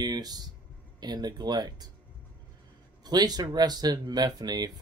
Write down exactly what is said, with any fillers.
abuse and neglect. Police arrested Metheny